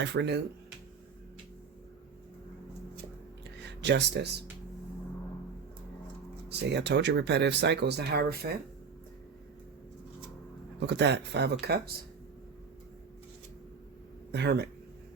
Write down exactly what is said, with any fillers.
life renewed, justice. See, I told you repetitive cycles, the Hierophant. Look at that, Five of Cups, the Hermit.